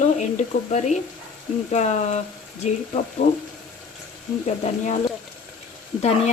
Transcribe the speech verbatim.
ఎండు కొబ్బరి, ఇంకా జీడిపప్పు, ఇంకా ధనియాలు ధనియా